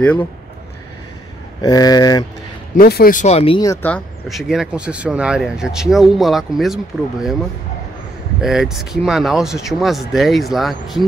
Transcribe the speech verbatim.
É, não foi só a minha, tá? Eu cheguei na concessionária, já tinha uma lá com o mesmo problema. É, diz que em Manaus já tinha umas dez lá, quinze